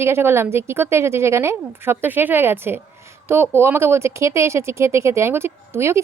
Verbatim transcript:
জিজ্ঞাসা করলাম যে কী করতে এসেছিস সেখানে, সব তো শেষ হয়ে গেছে। তো ও আমাকে বলছে খেতে এসেছি, খেতে খেতে। আমি বলছি তুইও কি